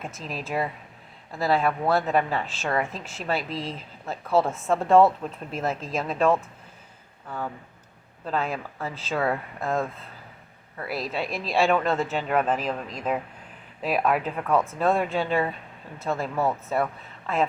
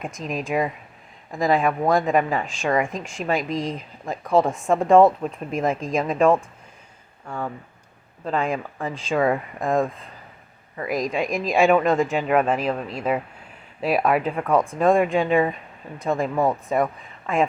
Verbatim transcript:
a teenager. And then I have one that I'm not sure. I think she might be like called a subadult, which would be like a young adult. Um, but I am unsure of her age. I, and I don't know the gender of any of them either. They are difficult to know their gender until they molt. So I have